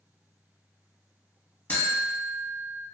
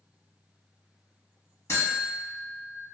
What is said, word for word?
(no speech)